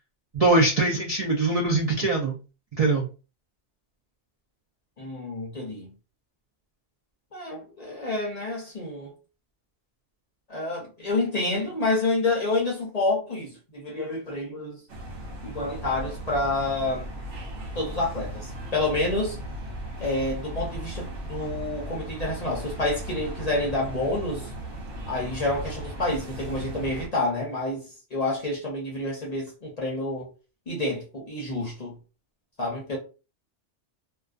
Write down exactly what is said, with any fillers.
Dois, três centímetros, um númerozinho pequeno. Entendeu? Hum, entendi. É, é, né, assim. É, eu entendo, mas eu ainda, eu ainda suporto isso. Deveria haver prêmios igualitários para todos os atletas. Pelo menos é, do ponto de vista do Comitê Internacional. Se os países querem, quiserem dar bônus, aí já é uma questão dos países, não tem como a gente também evitar, né? Mas eu acho que eles também deveriam receber um prêmio idêntico e justo, sabe? Porque-